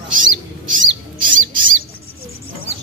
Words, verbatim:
(no speech)